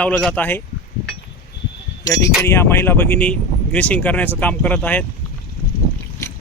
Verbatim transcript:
लावलं जात आहे। या ठिकाणी या महिला भगिनी ग्रेसिंग करण्याचं काम करत आहेत।